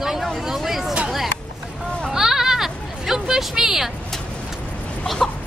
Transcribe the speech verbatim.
It's always split. Ah! Don't push me! Oh.